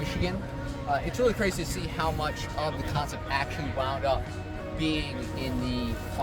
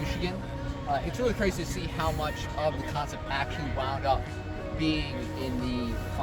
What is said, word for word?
Michigan. Uh, it's really crazy to see how much of the concept actually wound up being in the